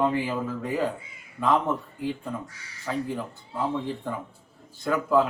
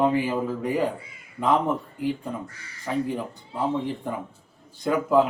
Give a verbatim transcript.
சுவாமி அவர்களுடைய நாம கீர்த்தனம் சங்கீதம் நாம கீர்த்தனம் சிறப்பாக